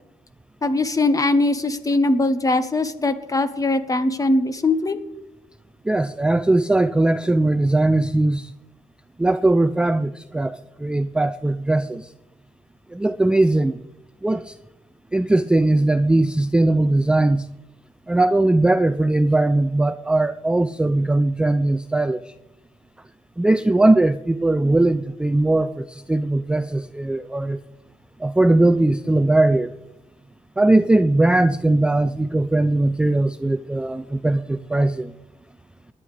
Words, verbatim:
Have you seen any sustainable dresses that caught your attention recently? Yes, I actually saw a collection where designers used leftover fabric scraps to create patchwork dresses. It looked amazing. What's interesting is that these sustainable designs are not only better for the environment but are also becoming trendy and stylish. It makes me wonder if people are willing to pay more for sustainable dresses eh, or if affordability is still a barrier. How do you think brands can balance eco-friendly materials with um, competitive pricing?